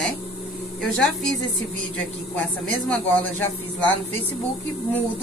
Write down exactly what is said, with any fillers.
né? Eu já fiz esse vídeo aqui com essa mesma gola, já fiz lá no Facebook, mudo